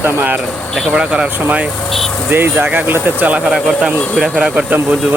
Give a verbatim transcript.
আর লেখাপড়া করার সময় যেই জায়গাগুলোতে চলাফেরা করতাম, ঘোরাফেরা করতাম বন্ধু